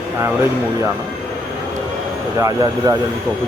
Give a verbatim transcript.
Average മൂവിയാണ്. രാജാതിരാജൻ തോപ്പിച്ചു